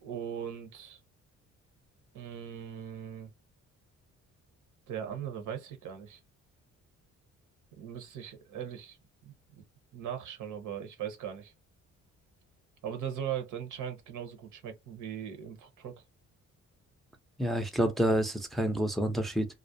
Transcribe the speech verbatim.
Und mh, der andere weiß ich gar nicht. Müsste ich ehrlich nachschauen, aber ich weiß gar nicht. Aber der soll halt anscheinend genauso gut schmecken wie im Foodtruck. Ja, ich glaube, da ist jetzt kein großer Unterschied.